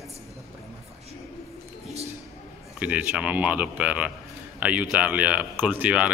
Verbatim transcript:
della prima fascia. Quindi diciamo un modo per aiutarli a coltivare